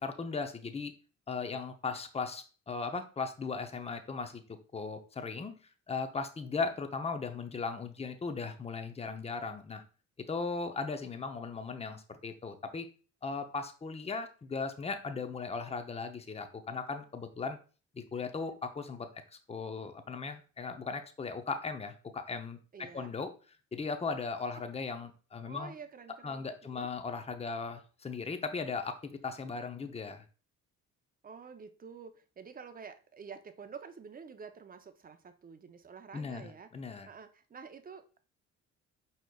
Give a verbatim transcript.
Tertunda sih. Jadi, eee, yang pas kelas, eee, apa, kelas dua SMA itu masih cukup sering, eee, kelas tiga terutama udah menjelang ujian itu udah mulai jarang-jarang. Nah, itu ada sih memang momen-momen yang seperti itu. Tapi, eee, pas kuliah juga sebenarnya ada mulai olahraga lagi sih aku, karena kan kebetulan di kuliah tuh aku sempet ekskul, apa namanya, kayak bukan ekskul ya, U K M ya, U K M Iya. taekwondo. Jadi aku ada olahraga yang, eee, Oh, memang, iya, keren heeh, keren. nggak Mhm. cuma olahraga sendiri, tapi ada aktivitasnya bareng juga. Oh, gitu. Jadi kalau kayak ya taekwondo kan sebenarnya juga termasuk salah satu jenis olahraga Bener ya? bener. Heeh. Nah itu